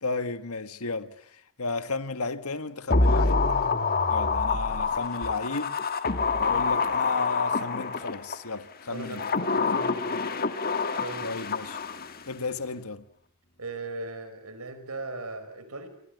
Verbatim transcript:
طيب ماشي يلا. خمن لعيب تاني وانت خمن لعيب برضه. يلا انا هخمن لعيب واقول لك انا خمنت خلاص. يلا خمن انت. طيب ماشي، ابدأ اسأل انت يلا. آه، اللعيب ده ايطالي.